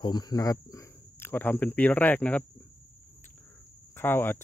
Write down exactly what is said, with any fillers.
ผมนะครับก็ทำเป็นปีแรกนะครับข้าวอาจ